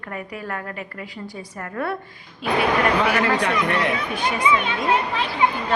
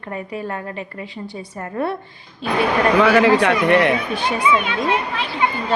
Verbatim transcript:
ఇక్కడైతే ఇలాగ డెకరేషన్ చేశారు. ఇంకా ఇక్కడ ఫిషెస్ అండి. ఇంకా